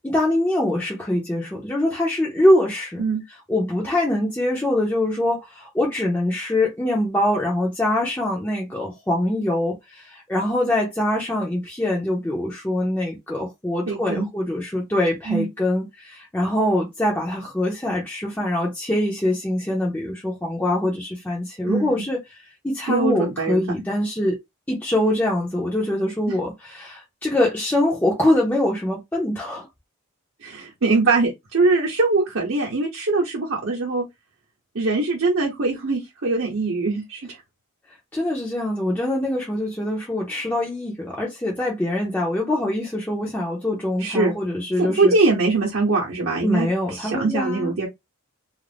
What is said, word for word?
意大利面我是可以接受的，就是说它是热食。嗯。我不太能接受的就是说，我只能吃面包，然后加上那个黄油，然后再加上一片就比如说那个火腿，培根。或者说对，培嗯。根，然后再把它合起来吃饭，然后切一些新鲜的，比如说黄瓜或者是番茄。如果嗯，是一餐我精准白可以，人饭。但是一周这样子，我就觉得说我这个生活过得没有什么奔头。明白，就是生无可恋，因为吃都吃不好的时候，人是真的会会会有点抑郁，是这样。真的是这样子，我真的那个时候就觉得说我吃到抑郁了，而且在别人家我又不好意思说我想要做中餐，是，或者是附就是附近也没什么餐馆儿是吧？应该没有，他们想想那种家店儿。